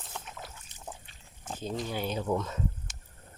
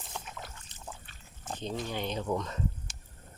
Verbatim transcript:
เข็งไงครับผม